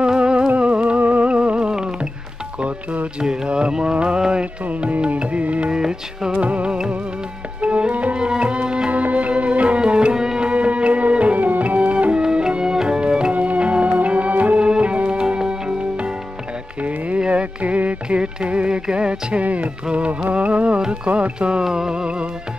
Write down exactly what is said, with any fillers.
কত যে আমায় তুমি দিয়েছো। একে একে কেটে গেছে প্রহর কত,